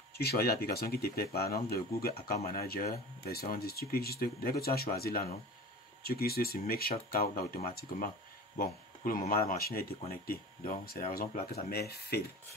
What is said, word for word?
Tu choisis l'application qui te plaît, par exemple de Google Account Manager, version dix. Tu cliques juste, dès que tu as choisi là, non, tu cliques sur Make Shortcut automatiquement. Bon, pour le moment, la machine est déconnectée. Donc, c'est la raison pour laquelle ça met fail.